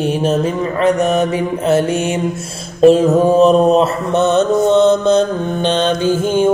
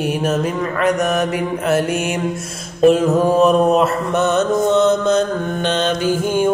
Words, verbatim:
من عذاب أليم قل هو الرحمن آمنا به